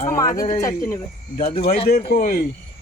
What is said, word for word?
দাদু ভাইদের কই?